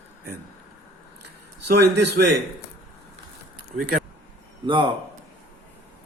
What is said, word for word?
End. So in this way, we can now